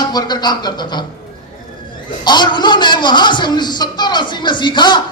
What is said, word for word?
worker काम करता था और उन्होंने वहां से उन्नीस सौ सत्तर अस्सी में सीखा